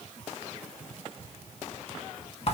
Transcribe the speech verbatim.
(no speech)